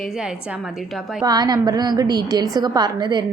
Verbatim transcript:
Message അയച്ചാൽ മതി കേട്ടോ. അപ്പോൾ ആ നമ്പറിൽ നിങ്ങൾക്ക് ഡീറ്റെയിൽസ് ഒക്കെ പറഞ്ഞു തരുന്നത്